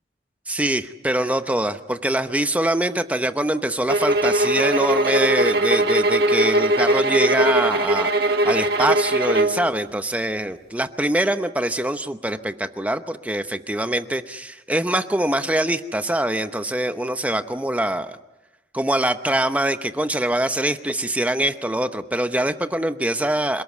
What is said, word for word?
Sí, pero no todas, porque las vi solamente hasta ya cuando empezó la fantasía enorme de, de- de- de que un carro llega a- al espacio, y sabe. Entonces, las primeras me parecieron súper espectacular porque efectivamente es más como más realista, ¿sabes? Y entonces uno se va como la, como a la trama de que, concha, le van a hacer esto y si hicieran esto, lo otro. Pero ya después cuando empieza